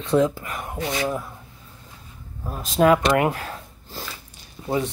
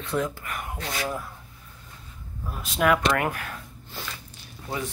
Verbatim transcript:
clip or a, a snap ring was